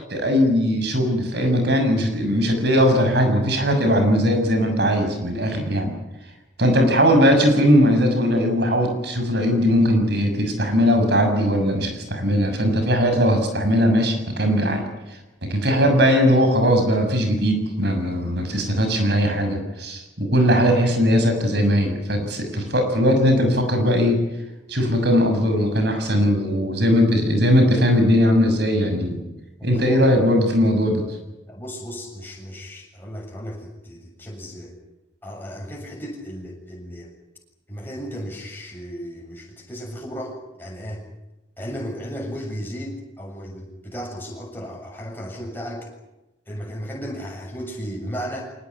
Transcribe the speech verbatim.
اي شغل في اي مكان مش هت- مش هتلاقي افضل حاجه، مفيش حاجه تبقى على مزاجك زي ما انت عايز من الاخر يعني. فانت بتحاول بقى تشوف ايه المميزات وايه العيوب، وحاول تشوف العيوب دي ممكن ت- تستحملها وتعدي ولا مش هتستحملها. فانت في حاجات لو هتستحملها ماشي هكمل عادي، لكن في حاجات بقى اللي هو خلاص بقى مفيش جديد، ما, ما ما بتستفادش من اي حاجه، وكل حاجه تحس ان هي ثابته زي ما هي. ففي الف... في الوقت ده انت بتفكر بقى ايه، تشوف مكان افضل ومكان احسن، وزي ما انت زي ما انت فاهم الدنيا عامله ازاي يعني. انت ايه رايك برضه في الموضوع ده؟ بص بص مش مش اقول لك اقول لك تت- تتشاف ازاي. انا أنا كان في حته ال- ال- المكان اللي انت مش مش بتكتسب فيه خبره يعني ايه، علمك علمك مش بيزيد او مش بت- بتعرف توصل اكتر او أو حاجه اكتر عن الشغل بتاعك. المكان المكان ده هتموت فيه، بمعنى